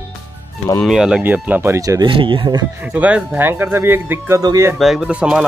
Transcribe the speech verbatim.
Mummy अलग ही अपना परिचय दे रही है। तो गाइस भयंकर से भी एक दिक्कत हो गई है, बैग में तो सामान